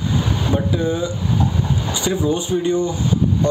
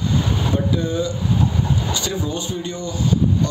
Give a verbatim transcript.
but सिर्फ roast video